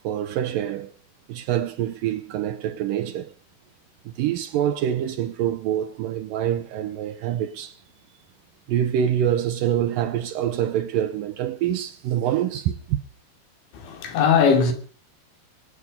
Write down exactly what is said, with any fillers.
or fresh air, which helps me feel connected to nature. These small changes improve both my mind and my habits. Do you feel your sustainable habits also affect your mental peace in the mornings? Ah, ex-